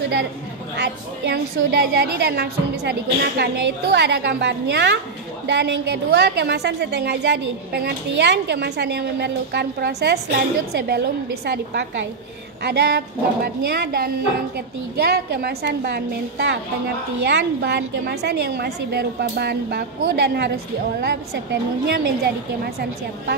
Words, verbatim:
sudah yang sudah jadi dan langsung bisa digunakan, yaitu ada gambarnya. Dan yang kedua, kemasan setengah jadi. Pengertian kemasan yang memerlukan proses lanjut sebelum bisa dipakai. Ada gambarnya. Dan yang ketiga, kemasan bahan mentah. Pengertian bahan kemasan yang masih berupa bahan baku dan harus diolah sepenuhnya menjadi kemasan siap pakai.